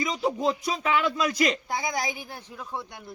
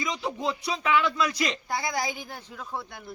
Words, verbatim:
શીરો તો ગોચશો ને તાર જ મળશે તારે આવી રીતે શીરો ખવતા